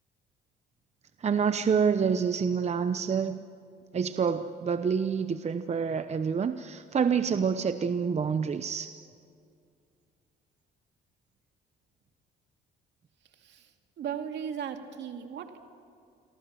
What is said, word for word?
I'm not sure there is a single answer. It's probably different for everyone. For me, it's about setting boundaries. Boundaries are key. What